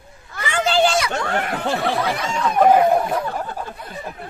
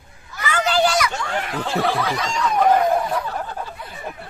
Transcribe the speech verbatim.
Không nghe